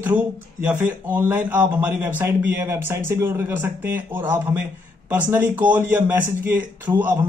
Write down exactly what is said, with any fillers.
through, या फिर online आप हमारी वेबसाइट भी है, वेबसाइट से भी ऑर्डर कर सकते हैं, और आप हमें पर्सनली कॉल या मैसेज के थ्रू आप